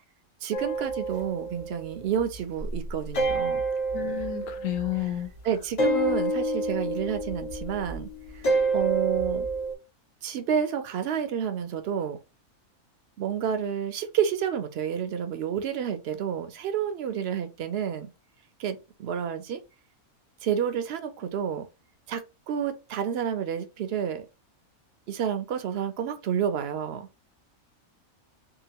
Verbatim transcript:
지금까지도 굉장히 이어지고 있거든요. 음 그래요. 네. 지금은 사실 제가 일을 하진 않지만 어 집에서 가사 일을 하면서도 뭔가를 쉽게 시작을 못 해요. 예를 들어 뭐 요리를 할 때도 새로운 요리를 할 때는 이렇게 뭐라 그러지? 재료를 사 놓고도 자꾸 다른 사람의 레시피를 이 사람 거 저 사람 거 막 돌려봐요.